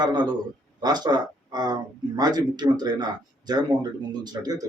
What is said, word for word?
కారణాలు రాష్ట్ర మాజీ ముఖ్యమంత్రి అయిన జగన్మోహన్ రెడ్డి ముందు ఉంచినట్టుగా